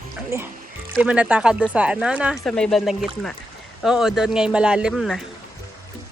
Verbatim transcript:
Hindi mo natakad doon sa ano na, sa may bandang gitna. Oo, doon ngay malalim na.